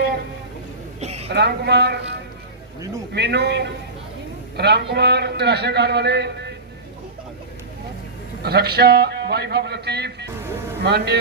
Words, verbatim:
Ram Kumar Meenu Meenu Ram Kumar ration card वाले, रक्षा wife of Latif, माननीय